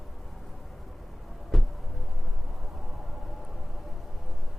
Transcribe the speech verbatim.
(no speech)